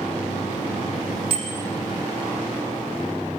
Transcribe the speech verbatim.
(no speech)